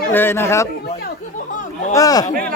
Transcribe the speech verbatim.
เลยนะครับเออ